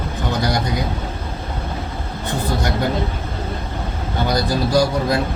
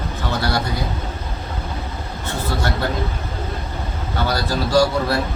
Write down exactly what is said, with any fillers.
সবার জায়গা থেকে সুস্থ থাকবেন, আমাদের জন্য দোয়া করবেন।